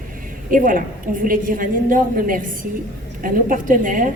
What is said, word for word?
Et voilà, on voulait dire un énorme merci à nos partenaires,